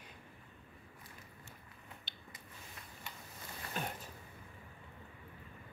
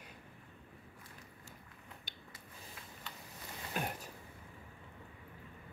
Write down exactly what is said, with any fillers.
Evet.